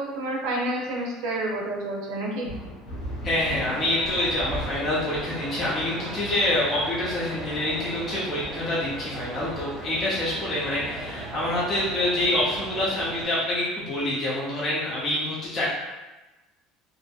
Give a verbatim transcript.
তো তোমার ফাইনাল সেমিস্টারের বোধহয় চলছে নাকি? হ্যাঁ হ্যাঁ আমি তো এই যে আমার ফাইনাল পরীক্ষা দিচ্ছি। আমি কিন্তু হচ্ছে যে কম্পিউটার সায়েন্স ইঞ্জিনিয়ারিং থেকে হচ্ছে পরীক্ষাটা দিচ্ছি ফাইনাল। তো এইটা শেষ করে মানে আমার হাতে যে অপশনগুলো আছে আমি যদি আপনাকে একটু বলি, যেমন ধরেন আমি হচ্ছে চার